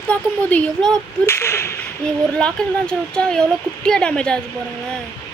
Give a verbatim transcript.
பார்க்கும்போது எவ்வளோ பெருசு. நீ ஒரு லாக்கெட் லான்ச்சர் வச்சா எவ்வளோ குட்டியாக டேமேஜ் ஆகுது பாருங்களேன்.